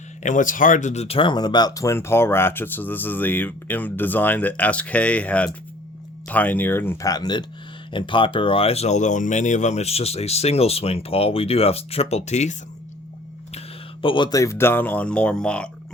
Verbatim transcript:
And what's hard to determine about twin pawl ratchets, so this is the design that S K had pioneered and patented and popularized, although in many of them it's just a single swing pawl. We do have triple teeth, but what they've done on more modern